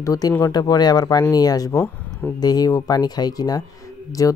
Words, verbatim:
দু তিন ঘন্টা পরে আবার পানি নিয়ে আসবো, দেখি ও পানি খায় কিনা। যেহেতু